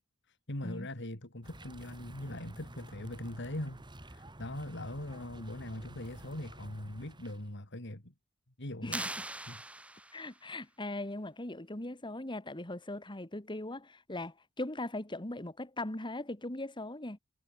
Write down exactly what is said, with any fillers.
Nhưng mà thực Ừ. ra thì tôi cũng thích kinh doanh, với lại em thích tìm hiểu về kinh tế hơn. Đó, lỡ ờ, bữa nào mà chúng ta giấy số thì còn biết đường mà khởi nghiệp, ví dụ vậy. Ê, nhưng mà cái vụ trúng vé số nha, tại vì hồi xưa thầy tôi kêu á là chúng ta phải chuẩn bị một cái tâm thế khi trúng vé số nha.